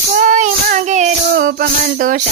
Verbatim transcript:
કોઈ માંગે રૂપ મન તો